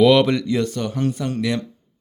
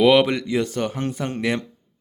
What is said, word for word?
모압을 이어서 항상 내